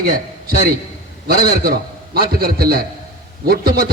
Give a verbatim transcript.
சரி, வரவேற்கிறோம், மாற்று கருத்து இல்ல. ஒட்டுமொத்த